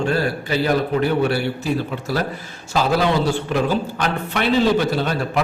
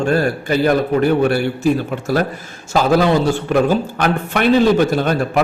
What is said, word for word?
ஒரு கையாளக்கூடிய ஒரு யுக்தி இந்த படத்தில். ஸோ அதெல்லாம் வந்து சூப்பராக இருக்கும். அண்ட் ஃபைனலி பார்த்தீங்கன்னா இந்த